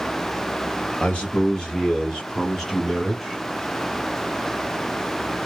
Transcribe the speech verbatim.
I suppose he has promised you marriage?